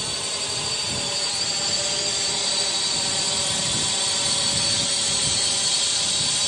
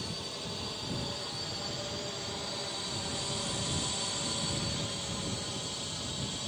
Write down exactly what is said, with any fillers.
(no speech)